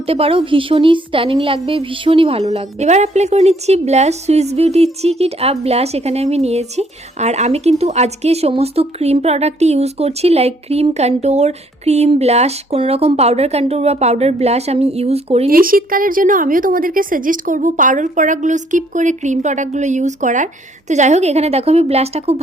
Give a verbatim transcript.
করতে পারো, ভীষণই স্ট্যানিং লাগবে, ভীষণই ভালো লাগবে। এবার অ্যাপ্লাই করে নিচ্ছি blush, Swiss beauty chick it up blush এখানে আমি নিয়েছি। আর আমি কিন্তু আজকে সমস্ত ক্রিম প্রোডাক্টই ইউজ করছি, like cream contour, cream blush, কোনো রকম পাউডার কন্ট্যুর বা পাউডার ব্লাশ আমি ইউজ করি। এই শীতকালের জন্য আমিও তোমাদেরকে সাজেস্ট করবো পাউডার প্রোডাক্টগুলো স্কিপ করে ক্রিম প্রোডাক্টগুলো ইউজ করার। তো যাই হোক, এখানে দেখো আমি ব্লাশটা খুব